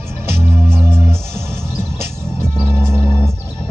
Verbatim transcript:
(no speech)